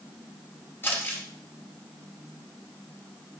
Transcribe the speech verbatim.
(no speech)